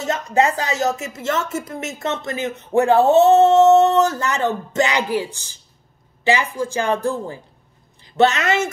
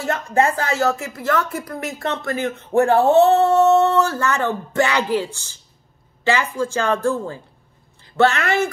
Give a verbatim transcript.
that's how y'all keep, y'all keeping me company with a whole lot of baggage. That's what y'all doing. But I ain't